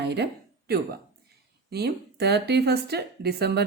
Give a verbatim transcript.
ആയിരം രൂപ. ഇനിയും തേർട്ടി ഫസ്റ്റ് ഡിസംബർ